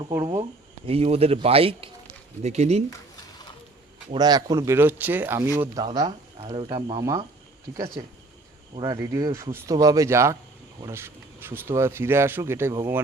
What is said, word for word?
করব। এই ওদের বাইক দেখে নিন, ওরা এখন বেরোচ্ছে, আমি ওর দাদা আর ওটা মামা, ঠিক আছে? ওরা রেডি হয়ে সুস্থভাবে যাক, ওরা সুস্থভাবে ফিরে আসুক, এটাই ভগবান